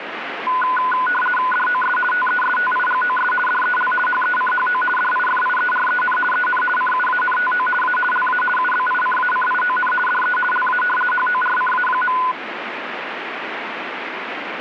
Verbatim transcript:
(no speech)